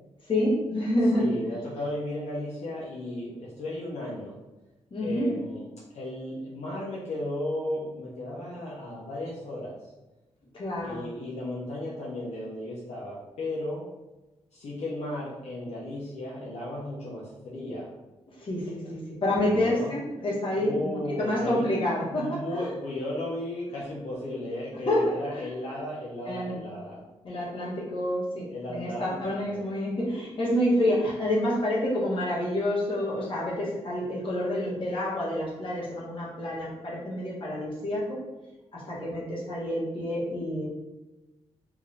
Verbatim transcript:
¿Sí? Sí, me ha tocado vivir en Galicia y estuve allí un año. Ujú. Em, el mar me quedó me quedaba a varias horas, Claro. y y la montaña también de donde yo estaba, pero sí que el mar en Galicia, el agua es mucho más fría, Sí, sí, sí, sí. Para ¿no? meterse está ahí un poquito Uh, más ahí complicado. muy pues yo lo vi casi imposible, ¿eh? Que que era helada, helada, En helada. el Atlántico, sí, El en esta zona es Atlántico. muy es muy fría. Además, parece como maravilloso, o sea, a veces al el color del del agua de las playas, se van a una playa, parece medio paradisíaco, hasta que metes ahí el pie y